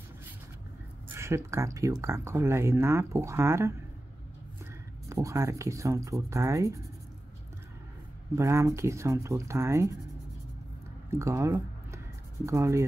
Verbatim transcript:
szybka piłka kolejna, puchar, pucharki są tutaj, bramki są tutaj, gol, gol jest